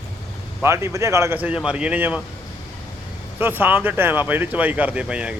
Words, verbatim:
ਬਾਲਟੀ ਵਧੀਆ ਗਲ ਕੱਸੇ ਜੇ ਮਰ ਗਏ ਨੇ ਜਮਾਂ। ਸੋ ਸ਼ਾਮ ਦੇ ਟਾਈਮ ਆਪਾਂ ਜਿਹੜੀ ਚਵਾਈ ਕਰਦੇ ਪਏ ਆਂਗੇ।